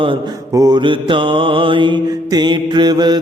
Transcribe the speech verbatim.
ஒரு தாய் தேற்றுவது